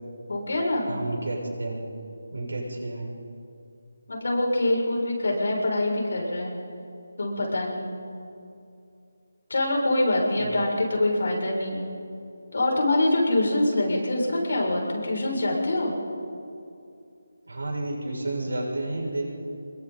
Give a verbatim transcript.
हो गया ना? हाँ, उनकी अच्छी है, उनकी अच्छी है। मतलब वो खेल कूद भी कर रहे हैं, पढ़ाई भी कर रहे हैं, तुम पता नहीं। चलो कोई बात नहीं, अब हम्म, डांट के तो कोई फायदा नहीं है। तो और तुम्हारे जो ट्यूशंस लगे थे उसका क्या हुआ? तुम ट्यूशंस जाते हो? हाँ दीदी ट्यूशंस जाते हैं, देख